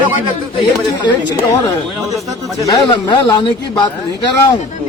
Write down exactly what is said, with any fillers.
एक चीज और है, मैं मैं लाने की बात नहीं कर रहा हूँ।